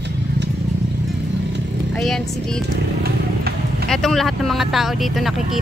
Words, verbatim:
Ayan si dito. Etong lahat ng mga tao dito nakikita.